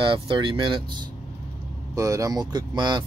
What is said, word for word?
I have thirty minutes, but I'm gonna cook mine